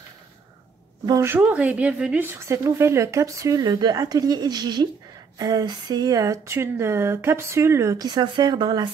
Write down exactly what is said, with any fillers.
Bonjour et bienvenue sur cette nouvelle capsule de Atelier Gigi. Euh, c'est euh, une euh, capsule qui s'insère dans la